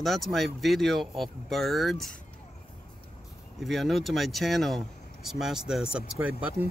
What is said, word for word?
That's my video of birds. If you are new to my channel, smash the subscribe button.